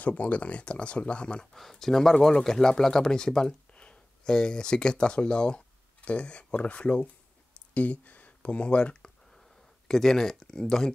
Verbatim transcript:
supongo que también estarán soldadas a mano. Sin embargo, lo que es la placa principal eh, sí que está soldado eh, por Reflow, y podemos ver que tiene dos